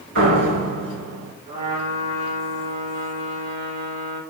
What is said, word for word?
(no speech)